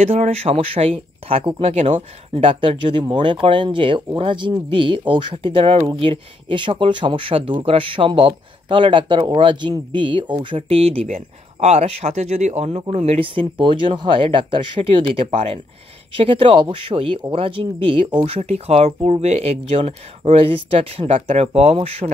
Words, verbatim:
এ ধরনের সমস্যাই থাকুক না কেন, ডাক্তার যদি মনে করেন যে ওরাজিং বি ঔষধটি দ্বারা রোগীর এ সকল সমস্যা দূর করা সম্ভব, তাহলে ডাক্তার ওরাজিং বি ঔষধটি দিবেন। আর সাথে যদি অন্য কোনো মেডিসিন প্রয়োজন হয় ডাক্তার সেটিও দিতে পারেন। সেক্ষেত্রে অবশ্যই ওরাজিং বি ঔষধটি খাওয়ার পূর্বে একজন রেজিস্টার্ড ডাক্তারের পরামর্শ